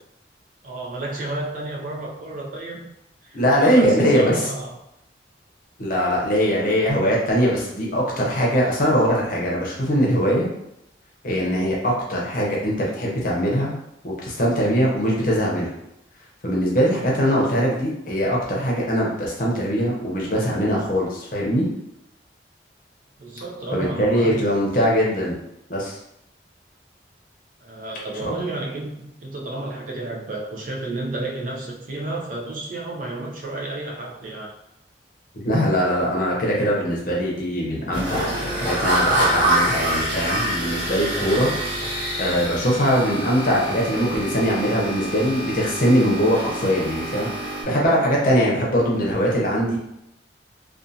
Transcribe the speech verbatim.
اه، مالكش هوايات تانية بره الكورة طيب؟ لا ليا ليا بس. اه. لا لا ليا ليا هوايات تانية، بس دي اكتر حاجة. اصل انا بقول لك على حاجة، انا بشوف ان الهواية هي ان هي اكتر حاجة انت بتحب تعملها وبتستمتع بيها ومش بتزهق منها. فبالنسبة لي الحاجات اللي انا قلتها لك دي هي اكتر حاجة انا بستمتع بيها ومش بزهق منها خالص، فاهمني؟ بالظبط، اه، ما فبالتالي هي بتبقى هو. ممتعة جدا بس. آه طب مش قول لي، اكتر. يعني انت انت طالما الحاجة دي عاجباك وشايف ان انت لاقي نفسك فيها، فدوس فيها وما يهمكش رأي اي حد يعني. لا لا لا لا، انا كده كده بالنسبة لي دي من امتع الحاجات اللي انا بحب اعملها، يعني فاهم؟ بالنسبة لي الكورة أه بشوفها من امتع الحاجات اللي ممكن الانسان يعملها. بالنسبه لي بتغسلني من جوه حرفيا، يعني فاهم؟ بحب العب حاجات تانية، يعني بحب برضه من الهوايات اللي عندي